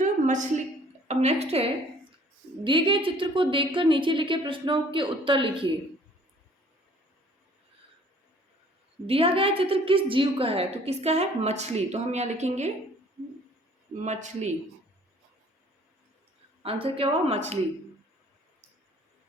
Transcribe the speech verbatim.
मछली। अब नेक्स्ट है, दिए गए चित्र को देखकर नीचे लिखे प्रश्नों के उत्तर लिखिए। दिया गया चित्र किस जीव का है? तो किसका है? मछली। तो हम यहाँ लिखेंगे मछली। आंसर क्या हुआ? मछली।